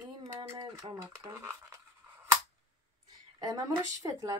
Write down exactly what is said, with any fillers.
I mamy, o matko, mam rozświetlacz.